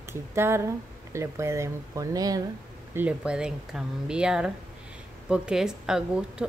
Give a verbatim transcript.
quitar, le pueden poner, le pueden cambiar, porque es a gusto